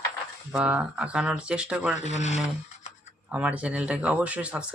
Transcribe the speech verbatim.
বা আঁকানোর চেষ্টা করার জন্যে আমার চ্যানেলটাকে অবশ্যই সাবস্ক্রাইব